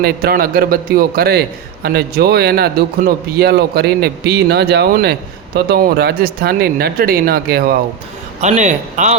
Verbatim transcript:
ને ત્રણ અગરબત્તીઓ કરે અને જો એના દુઃખનો પિયાલો કરીને પી ન જાઉં ને તો તો હું રાજસ્થાનની નટડી ન કહેવાઉં. અને આમ